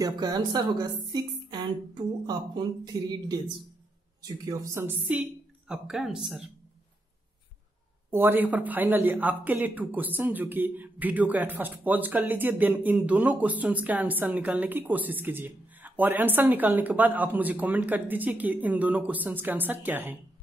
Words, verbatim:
तो आपका आंसर होगा six and two upon three days, जो कि ऑप्शन सी आपका आंसर। और यहाँ पर फाइनली आपके लिए टू क्वेश्चन, जो कि वीडियो को एट फर्स्ट पॉज कर लीजिए, देन इन दोनों क्वेश्चंस का आंसर निकालने की कोशिश कीजिए और आंसर निकालने के बाद आप मुझे कमेंट कर दीजिए कि इन दोनों क्वेश्चंस का आंसर क्या है।